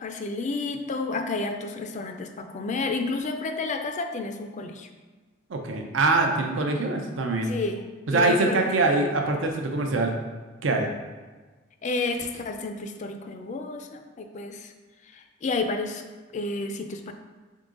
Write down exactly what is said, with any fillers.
facilito, acá hay hartos restaurantes para comer, incluso enfrente de la casa tienes un colegio. Ok. Ah, ¿tiene colegio? Eso también. Sí, O sea, ahí tienes cerca que hay, aparte del centro comercial, ¿qué hay? Eh, está el centro histórico de Bosa, ahí pues, y hay varios eh, sitios para